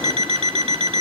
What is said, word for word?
(no speech)